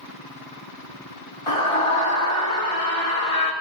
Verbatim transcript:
(no speech)